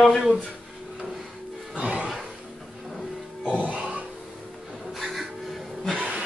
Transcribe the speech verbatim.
Field. Oh. Oh.